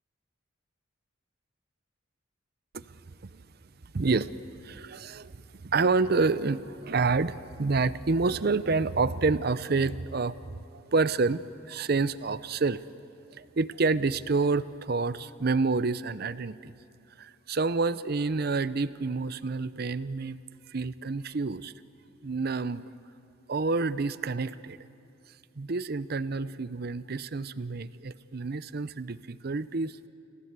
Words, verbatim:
Yes, I want to uh, add that emotional pain often affects a person's sense of self. It can distort thoughts, memories, and identities. Someone in uh, deep emotional pain may feel confused, numb, or disconnected. These internal fragmentations make explanations difficulties